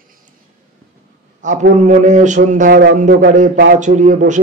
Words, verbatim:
আপন মনে সন্ধ্যার অন্ধকারে পা ছড়িয়ে বসে